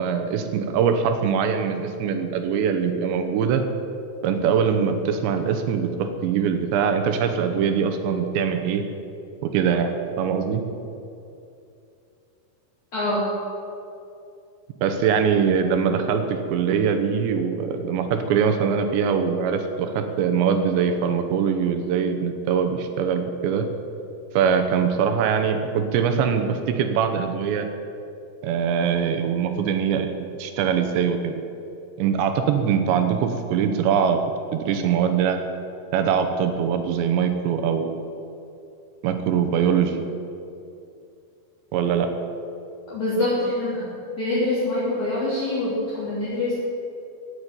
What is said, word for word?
اسم أول حرف معين من اسم الأدوية اللي بيبقى موجودة. فأنت أول لما بتسمع الاسم بتروح تجيب البتاع، أنت مش عارف الأدوية دي أصلا بتعمل إيه وكده يعني، فاهم قصدي؟ اه. بس يعني لما دخلت الكلية دي ولما دخلت الكلية مثلا أنا فيها وعرفت وأخدت مواد زي فارماكولوجي وإزاي إن الدواء بيشتغل وكده، فكان بصراحة يعني كنت مثلا بفتكر بعض أدوية آه، والمفروض إن هي تشتغل إزاي وكده. إن- أعتقد أنتوا عندكم في كلية زراعة بتدرسوا مواد لها لها دعوة بالطب برضه زي مايكرو أو مايكرو بيولوجي، ولا لأ؟ بالظبط، احنا بندرس مايكروبيولوجي وكنا بندرس